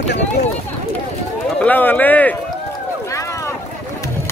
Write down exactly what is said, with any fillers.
Aplaudanle.